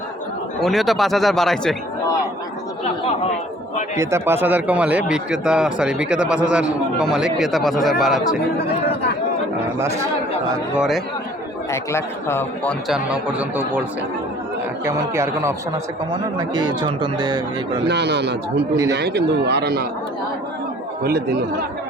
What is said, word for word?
উনিও তো পাঁচ হাজার বাড়াইছে, ক্রেতা পাঁচ হাজার কমালে বিক্রেতা সরি বিক্রেতা পাঁচ হাজার কমালে ক্রেতা পাঁচ হাজার বাড়াচ্ছে। লাস্ট গড়ে এক লাখ পঞ্চান্ন পর্যন্ত বলছে। কেমন কি আর কোনো অপশন আছে কমানোর নাকি ঝুনটুন দিয়ে এই করে? না না না ঝুনটুন নাই, কিন্তু আর না হলে দিন